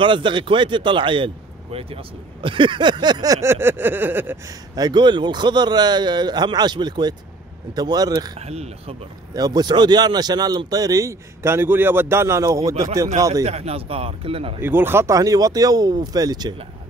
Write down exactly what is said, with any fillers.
قصدك كويتي طلع عيل؟ كويتي اصلي. اقول والخضر هم عاش بالكويت. انت مؤرخ. هل خبر ابو سعود يارنا شنان المطيري كان يقول يا ودانا انا وولد اختي القاضي. احنا صغار كلنا يقول خطه هني وطيه وفيلتشي.